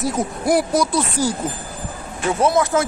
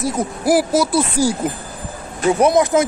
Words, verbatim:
um ponto cinco. Eu vou mostrar um